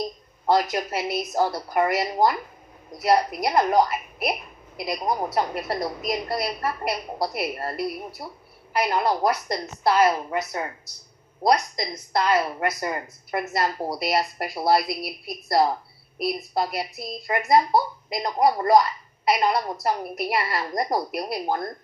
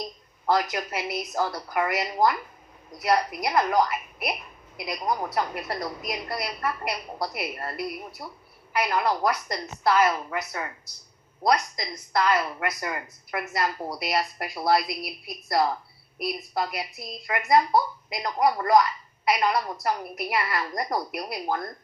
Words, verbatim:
or Japanese or the Korean one. Được chưa? Thứ nhất là loại ít, thì đấy cũng là một trong cái phần đầu tiên các em khác các em cũng có thể uh, lưu ý một chút. Hay nó là Western style restaurants. Western style restaurants. For example, they are specializing in pizza, in spaghetti, for example. Đây nó cũng là một loại. Hay nó là một trong những cái nhà hàng rất nổi tiếng về món